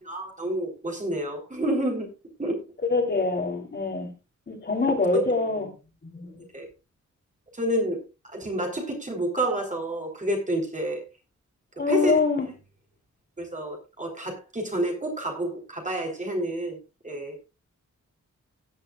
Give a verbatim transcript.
아, 너무 멋있네요. 그러게요. 예. 정말 멀죠. 네. 저는 아직 마추픽추를 못 가봐서 그게 또 이제 그 폐쇄 어, 그래서 어 닫기 전에 꼭 가보 가봐야지 하는 예.